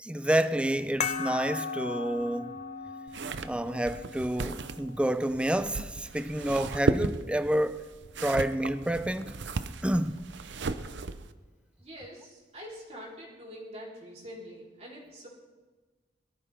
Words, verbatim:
Exactly, it's nice to um, have to go to meals. Speaking of, have you ever tried meal prepping? Yes, I started doing that recently and it's